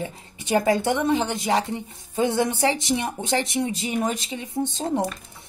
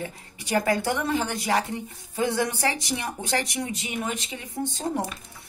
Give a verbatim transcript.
que tinha a pele toda manchada de acne, foi usando certinho, o certinho dia e noite que ele funcionou.